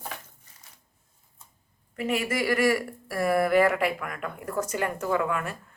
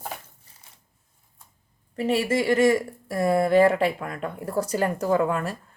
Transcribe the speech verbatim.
പിന്നെ ഇത് ഒരു വേറെ ടൈപ്പാണ് കേട്ടോ. ഇത് കുറച്ച് ലെങ്ത്ത് കുറവാണ്.